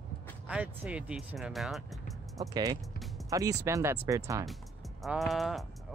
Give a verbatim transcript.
I'd say a decent amount. Okay. How do you spend that spare time? Uh,